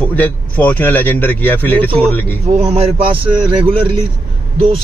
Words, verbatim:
Fortuner Legender की या फिर लेटेस्ट मॉडल की? वो हमारे पास रेगुलरली दो